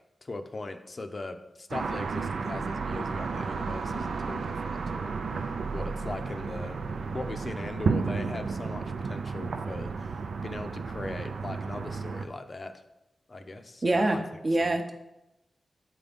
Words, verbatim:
to a point. So the stuff that existed thousands of years ago in the universe isn't too different to what it's like in the what we see in Andor. They have so much potential for being able to create like another story like that, I guess. Yeah, I yeah. So.